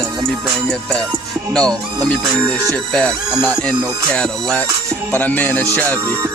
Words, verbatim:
Let me bring it back. No, let me bring this shit back. I'm not in no Cadillac, but I'm in a Chevy.